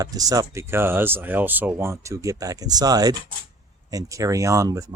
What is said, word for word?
Wrap this up because I also want to get back inside and carry on with my